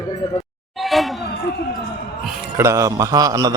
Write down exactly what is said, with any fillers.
ఇక్కడ మహా అన్నదానం